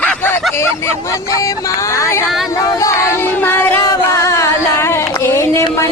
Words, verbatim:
એને મને મારા વાલા એને